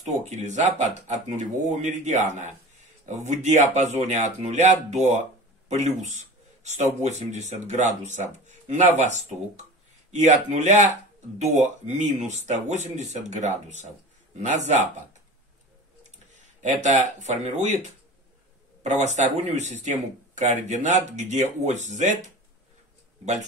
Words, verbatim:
восток или запад от нулевого меридиана в диапазоне от нуля до плюс сто восемьдесят градусов на восток и от нуля до минус сто восемьдесят градусов на запад. Это формирует правостороннюю систему координат, где ось Z большой